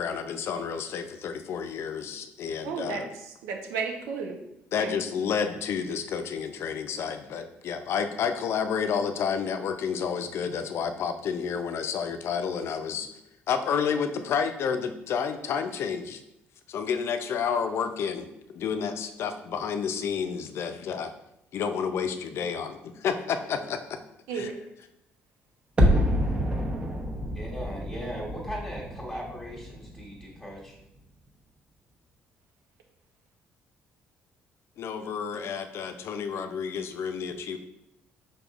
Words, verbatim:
I've been selling real estate for thirty-four years, and oh, that's uh, that's very cool. That just led to this coaching and training side. But yeah, I, I collaborate all the time. Networking's always good. That's why I popped in here when I saw your title, and I was up early with the price or the time change, so I'm getting an extra hour of work in doing that stuff behind the scenes that uh, you don't want to waste your day on. Yeah, yeah. What kind of collaborations do you do, Coach? Over at uh, Tony Rodriguez's room, the Achieve